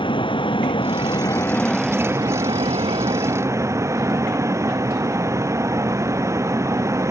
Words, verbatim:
(no speech)